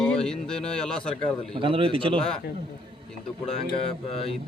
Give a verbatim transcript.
ಹಿಂದಿನ ಎಲ್ಲ ಸರ್ಕಾರದಲ್ಲಿ ಹಿಂದೂ ಕೂಡ ಹಂಗ